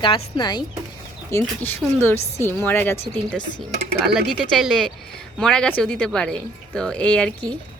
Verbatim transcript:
গাছ নাই, কিন্তু কি সুন্দর সিম, মরা গাছে তিনটা সিম। তো আল্লাহ দিতে চাইলে মরা গাছেও দিতে পারে। তো এই আর কি।